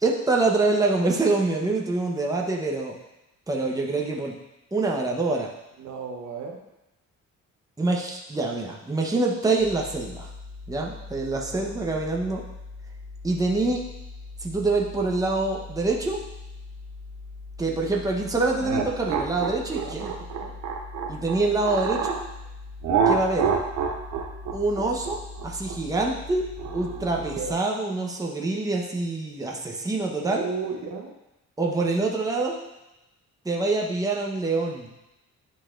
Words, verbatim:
Esta la otra vez la conversé con mi amigo y tuvimos un debate, pero, pero yo creo que por una hora, dos horas. No, eh. Imag- ya, mira, imagínate estar ahí en la selva, ¿ya? En la selva caminando y tení, si tú te ves por el lado derecho, que por ejemplo aquí solamente tenés dos caminos, el lado derecho y izquierdo. Y tení el lado derecho, que va a haber un oso así gigante, ultra pesado, un oso grizzly así asesino total. O por el otro lado, te vaya a pillar a un león.